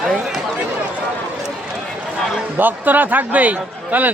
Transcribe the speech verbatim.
ভক্তরা থাকবেই। চলেন।